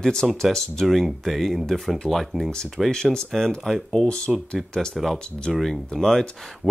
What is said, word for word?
I did some tests during the day in different lighting situations, and I also did test it out during the night.